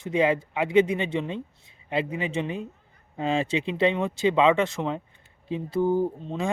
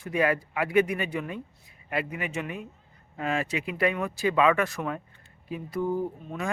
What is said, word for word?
শুধু আজকের দিনের জন্যই, একদিনের জন্যই। চেক ইন টাইম হচ্ছে বারোটার সময়, কিন্তু মনে হয়